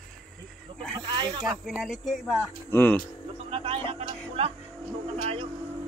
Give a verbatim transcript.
Lutok na tayo na ba? Pinaliki ba? Mm. Lutok na tayo na karang pula. Lutok na tayo.